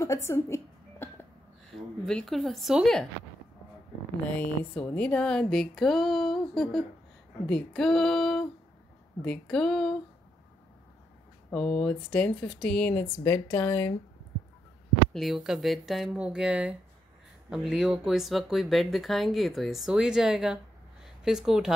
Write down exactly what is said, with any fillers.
बात सुननी। बिल्कुल सो गया? नहीं सो नहीं रहा। देखो देखो देखो। Oh, it's ten fifteen. It's bed time. लियो का बेड टाइम हो गया है। अब लियो को इस वक्त कोई बेड दिखाएंगे तो ये सो ही जाएगा, फिर इसको उठा